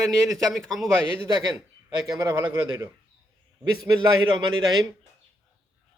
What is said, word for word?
নিয়ে নিচ্ছি আমি খামু ভাই। এই যে দেখেন, এই ক্যামেরা ভালো করে দেখো। বিসমিল্লাহির রহমানির রহিম।